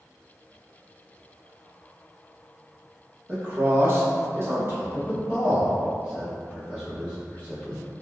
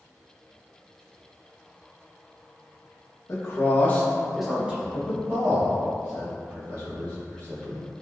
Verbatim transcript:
The cross is on top of the ball, said Professor Lucifer simply.